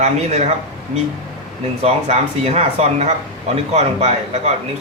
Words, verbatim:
ตามนี้เลยนะครับมีหนึ่งสองสามสี่ห้าซอนนะครับเอานิ้วก้อยลงไปแล้วก็นิ้ว